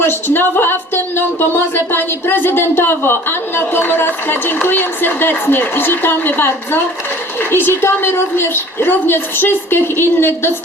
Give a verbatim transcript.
Nowa, w tym nam pomoże pani prezydentowo Anna Komorowska. Dziękuję serdecznie i witamy bardzo. I witamy również, również wszystkich innych